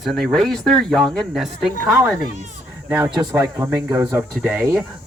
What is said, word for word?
and they raise their young in nesting colonies. Now, just like flamingos of today,